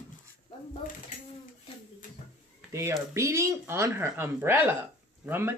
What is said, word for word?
They are beating on her umbrella. Rumba